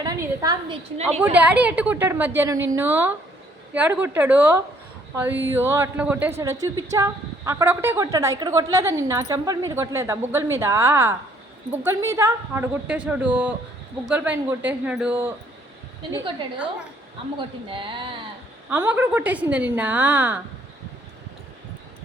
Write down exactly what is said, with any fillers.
అబ్బు daddy ఎట్టు కొట్టాడు మధ్యాహ్నం నిన్ను? ఎవడు కొట్టాడు? అయ్యో అట్లా కొట్టేసాడా? చూపించా. అక్కడ ఒకటే కొట్టాడా? ఇక్కడ కొట్టలేదా నిన్న? చెంపల మీద కొట్టలేదా? బుగ్గల మీద బుగ్గల మీద ఆడ కొట్టేశాడు. బుగ్గల పైన కొట్టేసినాడు. ఎందుకు కొట్టాడు? అమ్మ కొట్టిందా? అమ్మ కూడా కొట్టేసిందా నిన్న?